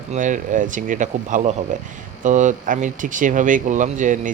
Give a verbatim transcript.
চিংড়িটা খুব ভালো হবে। তো আমি ঠিক সেভাবেই করলাম যে